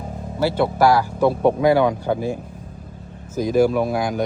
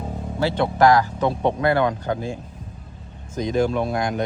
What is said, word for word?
ไม่จกตาตรงปกแน่นอนคันนี้สีเดิมโรงงานเลย